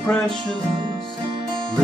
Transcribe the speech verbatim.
precious